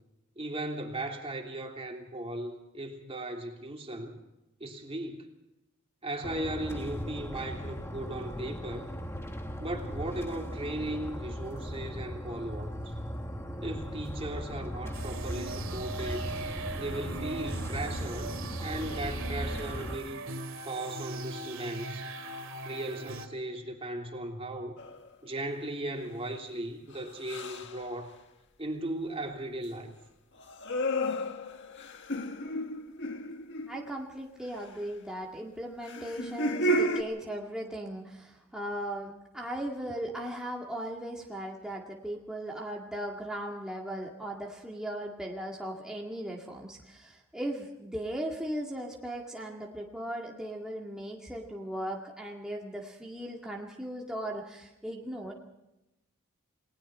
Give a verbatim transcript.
Even the best idea can fall if the execution is weak. S I R in U P might look good on paper, but what about training, resources, and follow-ups? If teachers are not properly supported, they will feel pressure, and that pressure will pass on to students. Real success depends on how gently and wisely the change is brought into everyday life. I completely agree that implementation dictates everything. Uh, I will. I have always felt that the people at the ground level are the real pillars of any reforms. If they feel respects and the prepared, they will make it work. And if they feel confused or ignored,